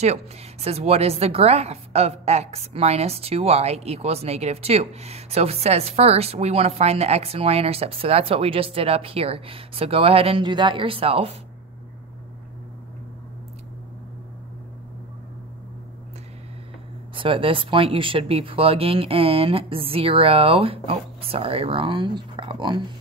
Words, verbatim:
two. It says, what is the graph of x minus two y equals negative two? So it says first, we want to find the x and y intercepts. So that's what we just did up here. So go ahead and do that yourself. So at this point, you should be plugging in zero. Oh, sorry, wrong problem.